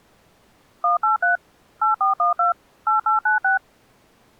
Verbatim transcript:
(no speech)